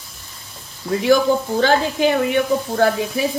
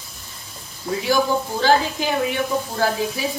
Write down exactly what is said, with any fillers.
Video को पूरा देखें। वीडियो को पूरा देखने से